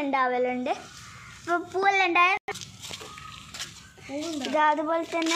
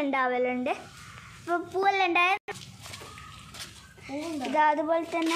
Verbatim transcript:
ഉണ്ടാവലുണ്ട്. ഇപ്പോൾ പൂവെല്ലാം ഉണ്ടായ ഇത് അതുപോലെ തന്നെ